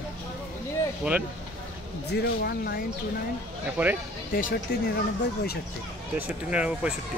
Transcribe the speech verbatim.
বলেন zero one nine two nine এরপরে তেষট্টি নিরানব্বই পঁয়ষট্টি তেষট্টি নিরানব্বই পঁয়ষট্টি